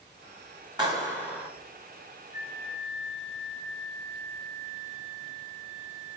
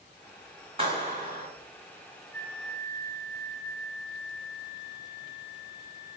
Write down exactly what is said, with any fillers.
(no speech)